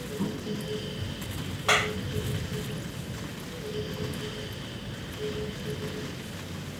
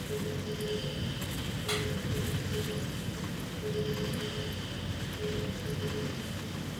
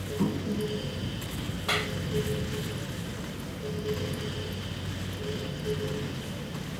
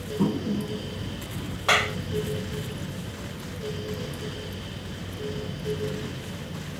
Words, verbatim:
(no speech)